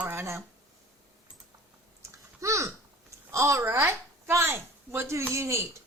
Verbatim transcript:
right now. Hmm. Alright, fine. What do you need?